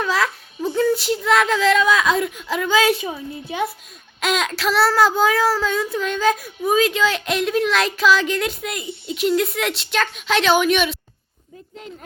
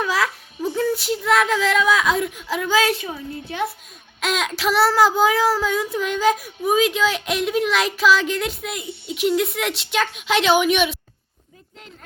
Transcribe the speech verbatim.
Merhaba, bugün sizlerle beraber ar araba yarışı oynayacağız. Ee, kanalıma abone olmayı unutmayın ve bu videoya elli bin like gelirse ikincisi de çıkacak. Hadi oynuyoruz. Bekleyin.